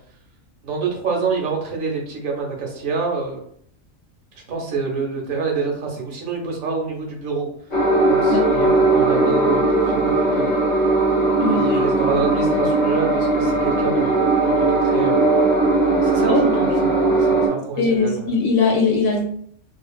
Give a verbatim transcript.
Dans deux trois ans, il va entraîner les petits gamins de Castilla. Euh, je pense que le, le terrain est déjà tracé. Ou sinon, il bossera au niveau du bureau. S'il est pour un ami ou un profil de compagnie. Il restera dans l'administration de là parce que c'est quelqu'un de, de, de très. Euh, c'est c'est un champion, tout simplement. C'est c'est un Et professionnel. il, il a, il, il a